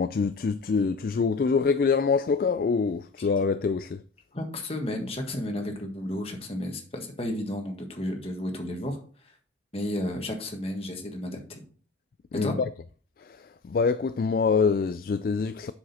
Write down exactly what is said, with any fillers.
Tu, tu, tu, tu joues toujours régulièrement au snooker ou tu as arrêté aussi? Chaque semaine, chaque semaine avec le boulot, chaque semaine, c'est pas, c'est pas évident donc de, tout- de jouer tous les jours, mais euh, chaque semaine, j'essaie de m'adapter. Et Hmm, toi? D'accord. Bah écoute, moi, euh, je t'ai dit que ça